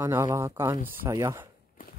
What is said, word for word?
kanavaa kanssa ja